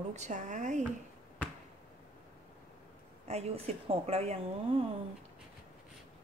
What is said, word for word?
ลูกชายอายุสิบหกแล้วยัง